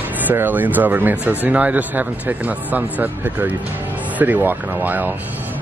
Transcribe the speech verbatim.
Sarah leans over to me and says, you know, I just haven't taken a sunset pic of city walk in a while.